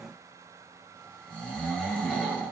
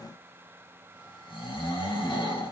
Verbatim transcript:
(no speech)